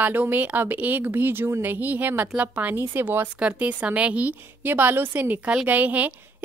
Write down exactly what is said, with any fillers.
बालों में अब एक भी जून नहीं है, मतलब पानी से वॉश करते समय ही ये बालों से निकल गए हैं।